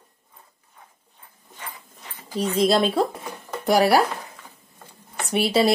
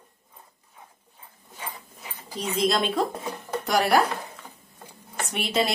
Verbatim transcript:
ఈజీగా మీకు త్వరగా స్వీట్ అనేది